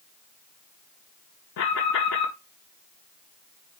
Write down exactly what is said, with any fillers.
(no speech)